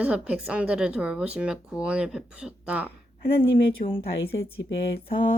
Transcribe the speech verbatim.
그래서 백성들을 돌보시며 구원을 베푸셨다. 하나님의 종 다윗의 집에서